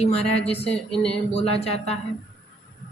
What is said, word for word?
महाराज जिसे इन्हें बोला जाता है।